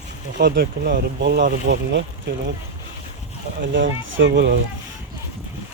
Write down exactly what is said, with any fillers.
Xo'jaklari, bolalari borlar, kelib aylansa bo'ladi.